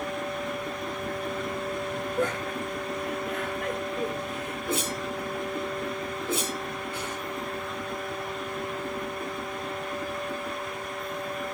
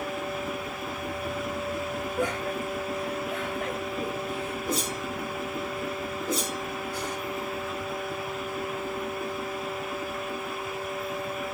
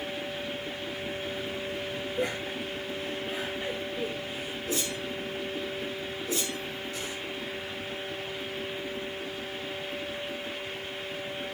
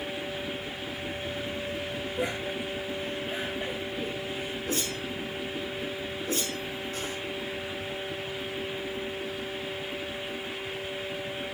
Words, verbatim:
(no speech)